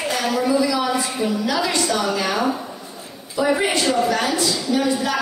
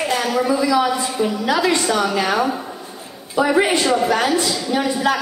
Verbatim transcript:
And we're moving on to another song now by a British rock band known as Black